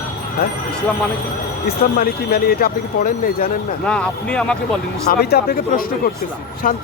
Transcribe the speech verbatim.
হ্যাঁ ইসলাম মানে কি? ইসলাম মানে কি মানে এটা আপনি কি পড়েন নাই, জানেন না? না আপনি আমাকে বলেন। আমি তো আপনাকে প্রশ্ন করতেছি। শান্ত